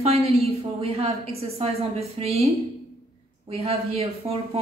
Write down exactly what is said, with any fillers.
Finally, for we have exercise number three. We have here four